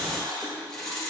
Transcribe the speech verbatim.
(no speech)